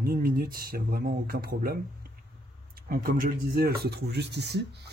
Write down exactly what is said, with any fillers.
une minute, il n'y a vraiment aucun problème. Donc, comme je le disais, elle se trouve juste ici.